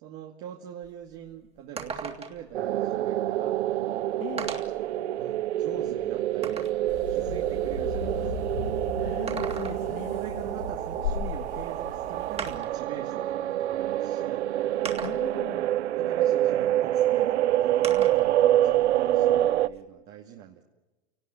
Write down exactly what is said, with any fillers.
その共通の友人、例えば教えてくれた友人がいたら、ええ、上手になったり、気づいてくれるじゃないですか。えー、そうですね。それがまたその趣味を継続するためのモチベーションになると思いますし、新しい趣味を見つけるっていうのもモチベーションっていうのは大事なんで